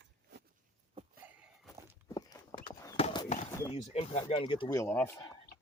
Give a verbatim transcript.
I'm going to use the impact gun to get the wheel off.